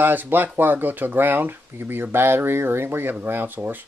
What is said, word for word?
Guys, black wire go to a ground. It could be your battery or anywhere you have a ground source.